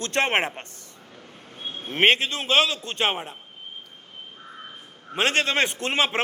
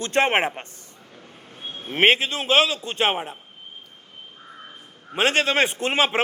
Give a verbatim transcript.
કુચાવાડા પાસે. મેં કીધું ગયો તો કુચાવાડા. મને કે તમે સ્કૂલમાં